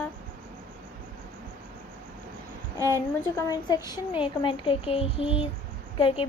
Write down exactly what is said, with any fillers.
and मुझे comment section में comment करके ही करके